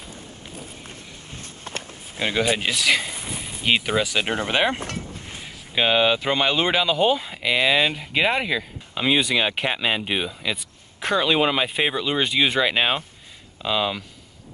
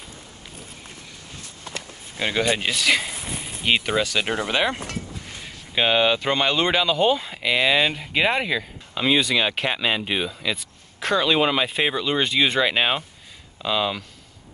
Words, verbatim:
Gonna go ahead and just yeet the rest of the dirt over there. Gonna throw my lure down the hole and get out of here. I'm using a Kathmandu. It's currently one of my favorite lures to use right now. Um,